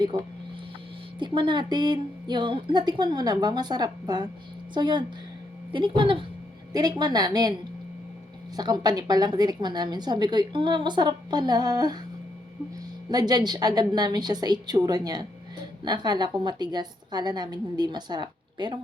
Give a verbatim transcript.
Sabi ko, tikman natin. Yung, natikman mo na ba? Masarap ba? So, yun. Tinikman na, tinikman namin. Sa company pa lang, tinikman namin. Sabi ko, ah, masarap pala. Na-judge agad namin siya sa itsura niya. Nakala ko matigas. Akala namin hindi masarap. Pero